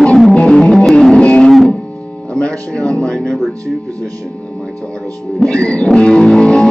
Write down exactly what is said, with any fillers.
I'm actually on my number two position on my toggle switch.